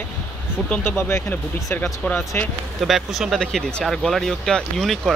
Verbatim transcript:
ফুটন্তভাবে এখানে বুটিক্সের কাজ করা আছে। তো ব্যাক কুশনটা দেখিয়ে দিচ্ছি, আর গলার ইয়োগটা ইউনিক করা